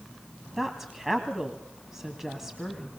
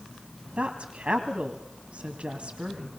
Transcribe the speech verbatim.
"That's capital," said Jasper,